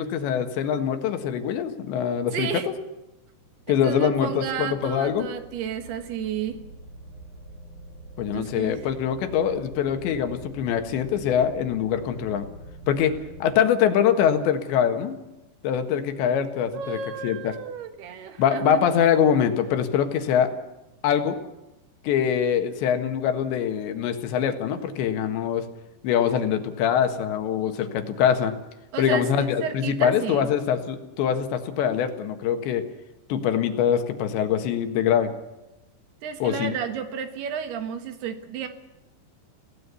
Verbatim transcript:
¿Es que se hacen las muertas, las zarigüeyas, la- las suricatas? Sí, Que se hacen las entonces me muertas cuando ponga pasa toda, algo. toda tiesa así. Pues yo no sé, Entonces, pues primero que todo, espero que digamos tu primer accidente sea en un lugar controlado. Porque a tarde o temprano te vas a tener que caer, ¿no? Te vas a tener que caer, te vas a tener que accidentar. Va, va a pasar en algún momento, pero espero que sea algo que sea en un lugar donde no estés alerta, ¿no? Porque digamos, digamos saliendo de tu casa o cerca de tu casa, o pero sea, digamos en las c- vías cerquita principales tú vas a sí. estar, su- tú vas a estar súper alerta, no creo que tú permitas que pase algo así de grave, Sí, es que o la sí. verdad yo prefiero, digamos, si estoy, digamos,